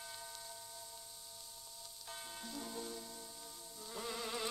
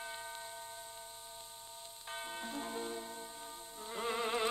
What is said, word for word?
(no speech)